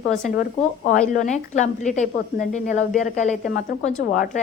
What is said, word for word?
Percent వరకు ఆయిల్లోనే complete అయిపోతుందండి. నిలవ బీరకాయలు అయితే మాత్రం కొంచెం వాటర్